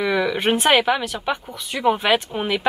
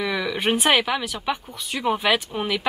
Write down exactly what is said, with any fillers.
Euh, je ne savais pas, mais sur Parcoursup en fait on n'est pas